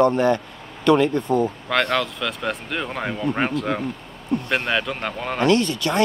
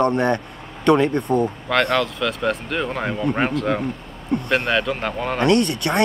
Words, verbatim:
on there, done it before. Right, I was the first person to do it, wasn't I, in one round, so been there, done that one, haven't I? And he's a giant.